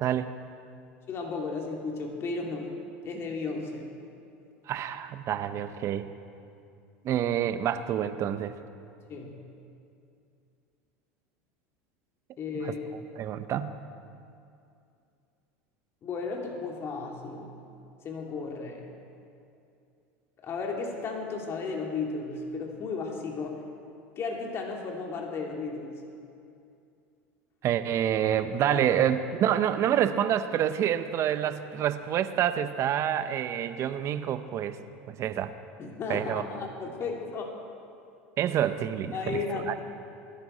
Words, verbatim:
Dale. Yo tampoco los escucho, pero no, es de Beyoncé. Ah, dale, ok. Eh, vas tú entonces. Sí. Vas tú, Eh, pregunta. bueno, esto es muy fácil, se me ocurre. A ver, ¿qué tanto sabe de los Beatles? Pero es muy básico. ¿Qué artista no formó parte de los Beatles? Eh, dale, eh, no, no, no me respondas, pero si dentro de las respuestas está eh, John Mico, pues, pues esa. Pero Perfecto. eso, sí, listo, Ahí, listo. ahí.